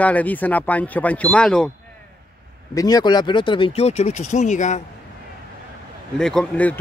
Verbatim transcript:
Le dicen a Pancho, Pancho Malo. Venía con la pelota el veintiocho, Lucho Zúñiga. Le, le